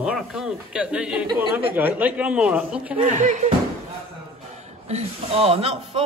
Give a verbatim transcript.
I can't get there. Go on, have a go. Let Grandma out. Look at that. Oh, not fun.